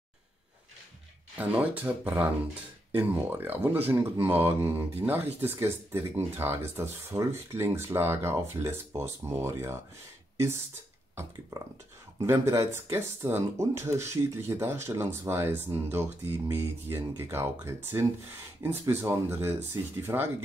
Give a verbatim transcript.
Erneuter Brand in Moria. Wunderschönen guten Morgen. Die Nachricht des gestrigen Tages, das Flüchtlingslager auf Lesbos, Moria, ist abgebrannt. Und während bereits gestern unterschiedliche Darstellungsweisen durch die Medien gegaukelt sind, insbesondere sich die Frage